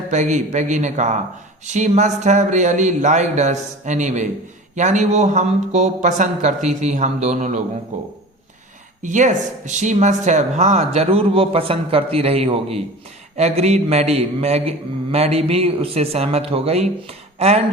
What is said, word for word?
पैगी पैगी ने कहा she must have really liked us anyway, यानी वो हमको पसंद करती थी, हम दोनों लोगों को। यस शी मस्ट हैव, हाँ जरूर वो पसंद करती रही होगी। एग्रीड मैडी, मैडी भी उससे सहमत हो गई। एंड